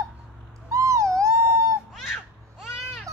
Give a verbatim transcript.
(no speech)